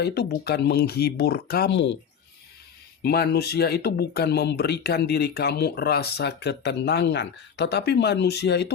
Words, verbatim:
itu bukan menghibur kamu. Manusia itu bukan memberikan diri kamu rasa ketenangan, tetapi manusia itu